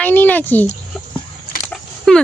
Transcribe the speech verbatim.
আইনি নাকি